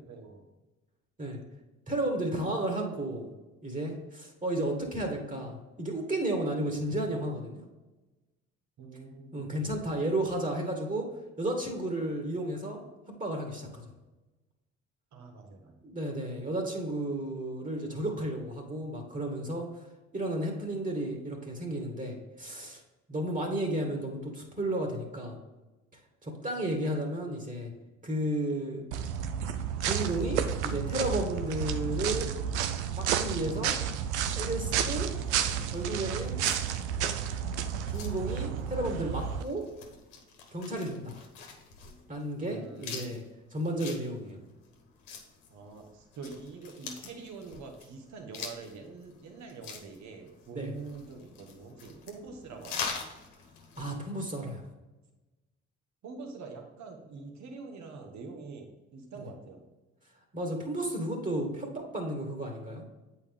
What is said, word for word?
네, 테러범들이 당황을 하고 이제 어 이제 어떻게 해야 될까? 이게 웃긴 내용은 아니고 진지한 영화거든요. 음. 응, 괜찮다, 얘로 가자 해가지고 여자친구를 이용해서 협박을 하기 시작하죠. 아, 맞아요. 네네, 여자친구를 이제 저격하려고 하고 막 그러면서 일어나는 해프닝들이 이렇게 생기는데, 너무 많이 얘기하면 너무 또 스포일러가 되니까 적당히 얘기하자면, 이제 그 주인공이 이제 테러범들을 막기 위해서 엘에스디 결국에는 주인공이 테러범들을 막고 경찰이 된다 라는 게 이제 전반적인 내용이에요. 아, 저 이, 이 해리온과 비슷한 영화를 옛, 옛날 영화인데 이게 본 네. 적이 있거든요. 혹시 톰보스라고 아세요? 아, 톰보스 알아요. 톰보스가 약간 이 캐리온이랑 내용이 비슷한 것 같아요. 맞아, 톰보스 그것도 협박받는 거 그거 아닌가요?